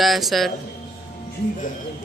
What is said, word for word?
है सर।